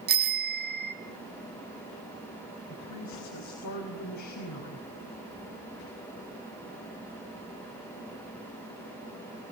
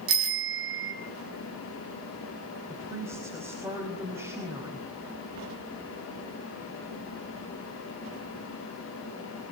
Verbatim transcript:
The priests have started the machinery.